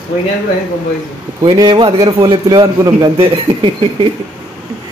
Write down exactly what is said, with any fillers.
పోయినా అందుకని ఫోన్ ఎత్తులేవు అనుకున్నాం అంతే.